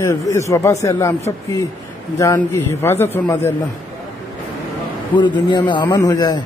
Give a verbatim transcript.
इस वबा से अल्लाह हम सब की जान की हिफाजत फरमा दे, अल्लाह पूरी दुनिया में अमन हो जाए।